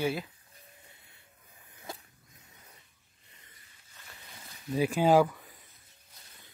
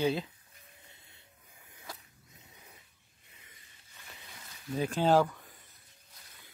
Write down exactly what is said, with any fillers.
ये देखें आप,